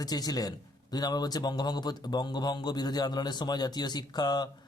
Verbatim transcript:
চেয়েছিলেন। দুই নম্বর হচ্ছে বঙ্গভঙ্গ বঙ্গভঙ্গ বিরোধী আন্দোলনের সময় জাতীয় শিক্ষা